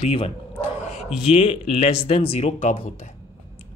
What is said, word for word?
T one, ये less than zero कब होता है?